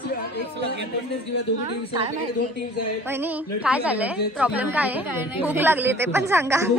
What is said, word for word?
काय झालंय? प्रॉब्लेम काय आहे? भूक लागली ते पण सांगा.